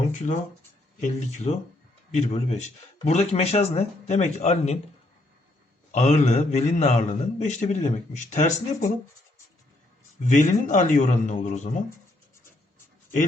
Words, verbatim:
on kilo, elli kilo, bir bölü beş. Buradaki meşaz ne? Demek ki Ali'nin ağırlığı Veli'nin ağırlığının beşte biri demekmiş. Tersini yapalım. Veli'nin Ali'ye oranı ne olur o zaman?